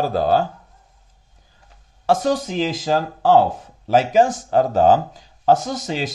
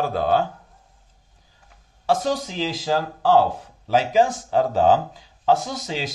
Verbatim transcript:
the association of lichens are the association